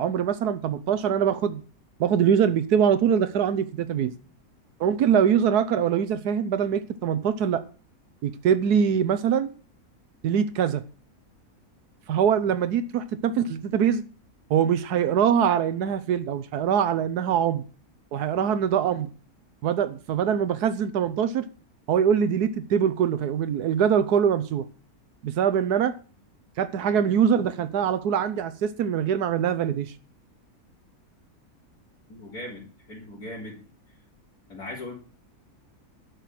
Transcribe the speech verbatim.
عمر مثلا تمنتاشر، انا باخد باخد اليوزر بيكتبه على طول ادخله عندي في الداتابيز. ممكن لو يوزر هاكر او لو يوزر فاهم بدل ما يكتب تمنتاشر لا يكتب لي مثلا ديليت كذا، فهو لما دي تروح تتنفذ للداتابيز هو مش هيقراها على انها فيلد او مش هيقراها على انها عمر، وهيقراها ان ده امر. فبدل فبدل ما بخزن تمنتاشر هو يقول لي ديليت التيبل كله، فيقوم الجدول كله ممسوح بسبب ان انا خدت حاجه من اليوزر دخلتها على طول عندي على السيستم من غير ما اعمل لها فاليديشن. حلو جامد، حلو جامد. انا عايز اقول